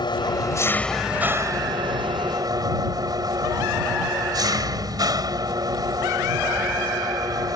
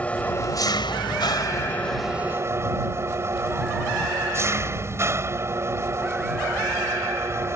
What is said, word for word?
(no speech)